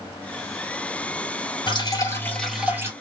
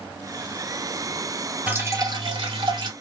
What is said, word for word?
(no speech)